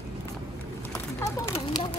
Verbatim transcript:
학원 간다고